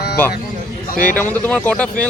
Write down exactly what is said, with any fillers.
বাহ, তো এটার মধ্যে তোমার কটা ফ্রেম